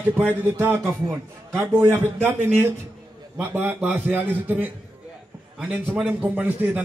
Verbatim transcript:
the party to talk a phone. Because bro, you have to dominate, but, but, but say, listen to me. And then some of them come on the stage and